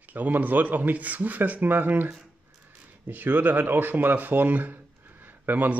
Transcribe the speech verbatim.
Ich glaube, man soll es auch nicht zu fest machen. Ich hörte halt auch schon mal davon, wenn man so